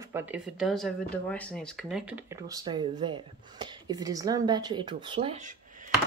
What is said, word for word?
but if it does have a device and it's connected, it will stay there. If it is low battery, it will flash.